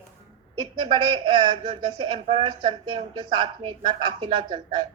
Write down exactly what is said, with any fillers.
इतने बड़े जो जैसे एम्परर्स चलते हैं, उनके साथ में इतना काफिला चलता है।